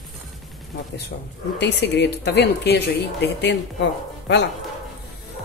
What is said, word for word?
Ó, pessoal, não tem segredo. Tá vendo o queijo aí derretendo? Ó, vai lá.